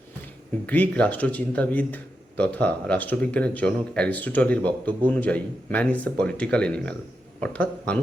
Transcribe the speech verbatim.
Greek রাষ্ট্রচিন্তাবিদ তথা রাষ্ট্রবিজ্ঞানের জনক অ্যারিস্টটলের বক্তব্য অনুযায়ী man is the political animal, অর্থাৎ মানুষ